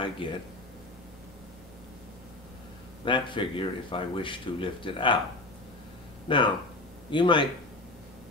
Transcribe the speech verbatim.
I get that figure if I wish to lift it out. Now, you might